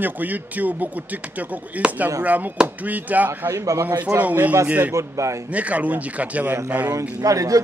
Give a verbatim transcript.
ku YouTube, ku TikTok, ku Instagram, yeah. ku Twitter, mu following ne kalungi kati abanange.